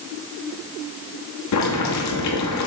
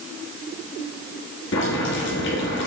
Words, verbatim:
(no speech)